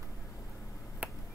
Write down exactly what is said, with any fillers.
(no speech)